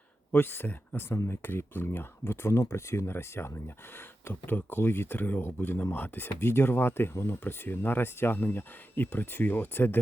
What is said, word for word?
Ось це основне кріплення. От воно працює на розтягнення. Тобто, коли вітер його буде намагатися відірвати, воно працює на розтягнення і працює оце